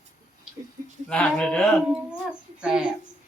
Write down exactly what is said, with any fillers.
ลากเลยเด้อแซ่บ